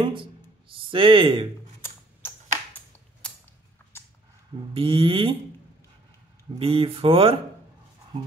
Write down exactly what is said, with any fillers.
save. B, B for